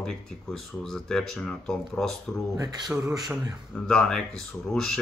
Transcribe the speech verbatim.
objekti koji su zatečeni na tom prostoru. Neki su rušeni. Da, neki su rušeni.